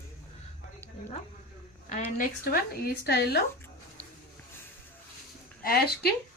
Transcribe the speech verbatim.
ఇలా. And next one ఈ స్టైల్లో యాష్కి